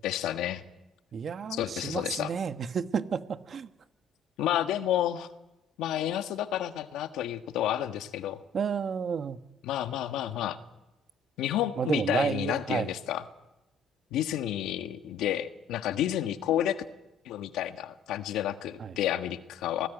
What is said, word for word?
でしたね。いやー、そうでした、しまそうでした。すね。まあでも、まあ円安だからだなということはあるんですけど、うん。まあまあまあまあ、日本まあでもみたいにな来年、んて言うんですはい。か、ディズニーで、なんかディズニー攻略みたいな感じじゃなくはい。って、アメリカは。